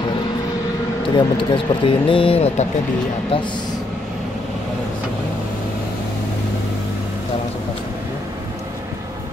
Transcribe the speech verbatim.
Untuk yang bentuknya seperti ini, letaknya di atas. Ada di sini. Kita langsung pasang aja.